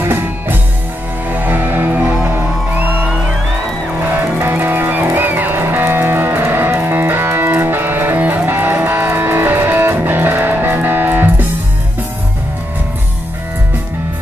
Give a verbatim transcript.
(no speech)